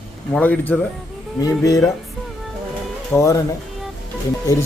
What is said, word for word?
മുളകിടിച്ചത്, മീൻപീര, തോരന്,